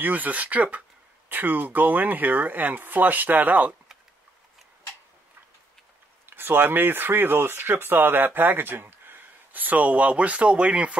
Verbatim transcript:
use a strip to go in here and flush that out. So I made three of those strips out of that packaging. So uh, we're still waiting for